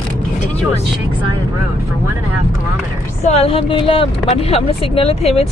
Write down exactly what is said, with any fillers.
Continue on Sheikh Zayed Road for one and a half kilometers. So Alhamdulillah, but আমরা সিগন্যালে থেমেছি।